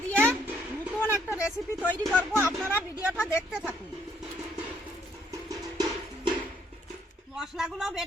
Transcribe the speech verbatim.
দিয়ে নতুন একটা রেসিপি তৈরি করব, আপনারা ভিডিওটা দেখতে থাকুন। মশলাগুলো